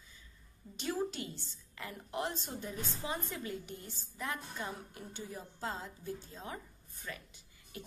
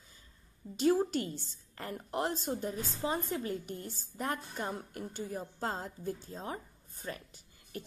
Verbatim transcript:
duties and also the responsibilities that come into your path with your friend. It